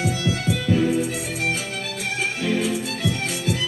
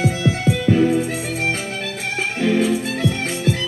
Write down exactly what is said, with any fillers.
(no speech)